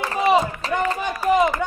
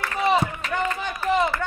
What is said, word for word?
Bravo Marco! Bravo!